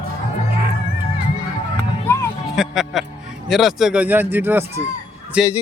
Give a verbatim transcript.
ഞാൻ റെസ്റ്റ് എടുക്കാം, ഞാൻ അഞ്ച് മിനിറ്റ് റെസ്റ്റ്. ചേച്ചി